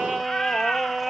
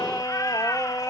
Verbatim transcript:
(no speech)